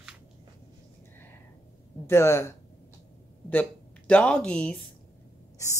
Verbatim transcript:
The, the doggies